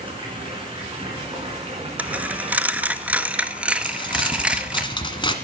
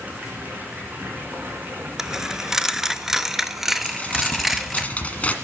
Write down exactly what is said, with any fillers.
(no speech)